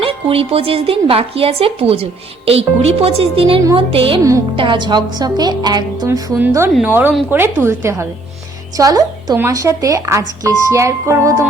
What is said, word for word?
কুড়ি পঁচিশ দিন বাকি আছে পুজো। এই কুড়ি পঁচিশ দিনের মধ্যে মুখটা ঝকঝকে একদম সুন্দর নরম করে তুলতে হবে। চলো তোমার সাথে আজকে শেয়ার করবো তোমার